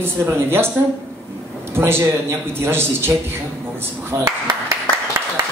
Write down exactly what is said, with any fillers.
Сребра невяста, понеже някои тиражи се изчерпиха, мога да се похваля.